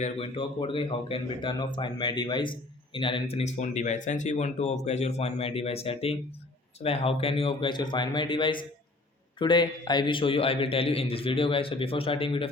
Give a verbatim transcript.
we are going to talk about how can we turn off Find My device in our Infinix phone device. Once we want to off guys your Find My device setting, so how can you off guys your Find My device? Today I will show you, I will tell you in this video guys. So before starting video,